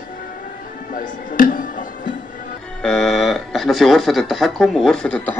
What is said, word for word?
احنا في غرفة التحكم وغرفة التحكم